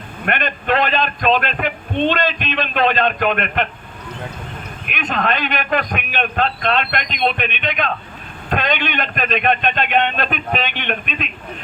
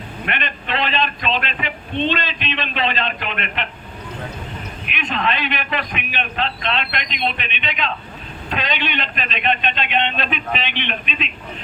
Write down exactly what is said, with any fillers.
मैंने दो हज़ार चौदह से पूरे जीवन दो हज़ार चौदह तक इस हाईवे को सिंगल था, कारपेटिंग होते नहीं देखा, तेगली लगते देखा। चाचा ज्ञानेंद्र जी, तेगली लगती थी।